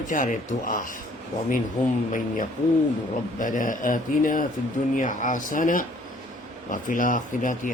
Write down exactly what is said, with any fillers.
cari doa. Wa minhum man yaqulu rabbana atina fid dunya hasanah wa fil akhirati